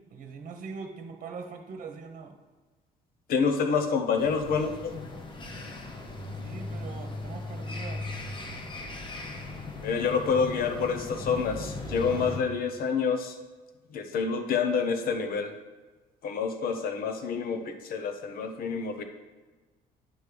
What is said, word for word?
Porque si no sigo, ¿quién me paga las facturas, sí o no? ¿Tiene usted más compañeros, bueno? Sí, pero no perdido. Eh, yo lo puedo guiar por estas zonas. Llevo más de diez años que estoy looteando en este nivel. Conozco hasta el más mínimo pixel, hasta el más mínimo rico.